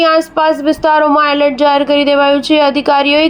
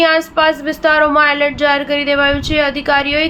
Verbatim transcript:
આસપાસ વિસ્તારોમાં એલર્ટ જાહેર કરી દેવાયું છે. અધિકારીઓએ